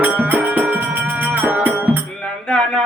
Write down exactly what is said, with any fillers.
నందన